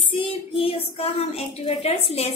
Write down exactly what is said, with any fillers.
किसी भी उसका हम एक्टिवेटर्स ले